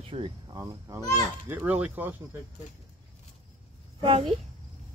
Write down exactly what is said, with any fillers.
Tree on the, on the ground. Get really close and take a picture. Froggy?